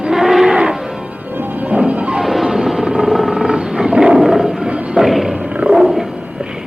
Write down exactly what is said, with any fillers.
(no speech)